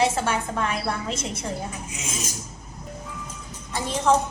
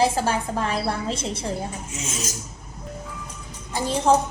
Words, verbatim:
สบายๆวางไว้เฉยๆอะค่ะอันนี้เขา